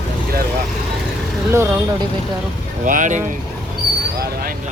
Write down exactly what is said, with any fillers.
உள்ள ஒரு ரவுண்ட் அப்படியே போயிட்டு வரோம். வாடி வாடி வாங்கிக்கலாம்.